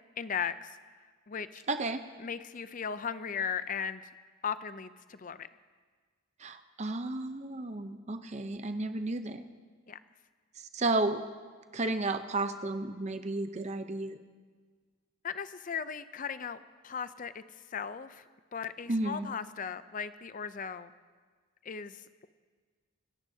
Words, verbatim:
index, which Okay. makes you feel hungrier and often leads to bloating. Oh, okay. I never knew that. Yes. So, cutting out pasta may be a good idea. Not necessarily cutting out pasta itself, but a small Mhm. pasta like the orzo is